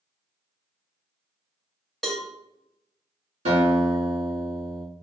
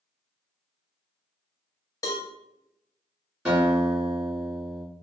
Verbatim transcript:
(no speech)